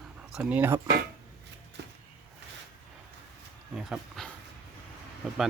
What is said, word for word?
คันนี้นะครับนี่ครับรถบัส